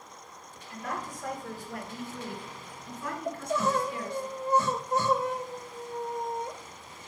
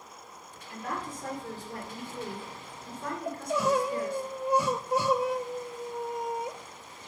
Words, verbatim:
And that decipher is wet easily, and finding customers scarce.